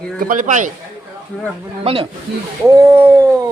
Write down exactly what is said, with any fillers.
Kepalipay. Mana? Oh.